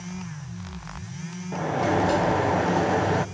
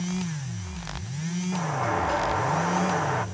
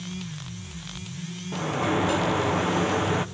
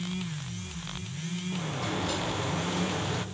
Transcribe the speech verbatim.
(no speech)